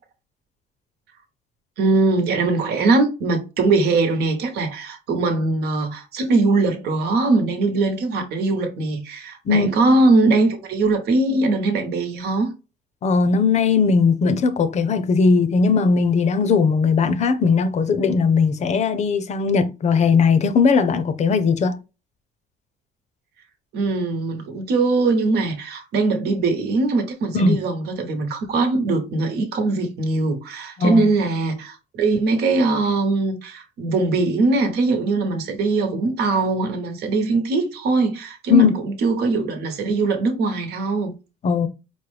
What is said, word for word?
Ừm, dạo này mình khỏe lắm, mà chuẩn bị hè rồi nè, chắc là tụi mình, ờ, sắp đi du lịch rồi á, mình đang lên lên kế hoạch để đi du lịch nè. Bạn có đang chuẩn bị đi du lịch với gia đình hay bạn bè gì hông? Ờ, năm nay mình vẫn chưa có kế hoạch gì, thế nhưng mà mình thì đang rủ một người bạn khác, mình đang có dự định là mình sẽ đi sang Nhật vào hè này, thế không biết là bạn có kế hoạch gì chưa? Ừm, mình cũng chưa, nhưng mà đang định đi biển, nhưng mà chắc mình Ừ. sẽ đi gần thôi, tại vì mình không có được nghỉ công việc nhiều, Ờ, cho nên là đi mấy cái ờ, vùng biển nè, thí dụ như là mình sẽ đi ờ, Vũng Tàu hoặc là mình sẽ đi Phan Thiết thôi, chứ mình ừ. cũng chưa có dự định là sẽ đi du lịch nước ngoài đâu. Ờ.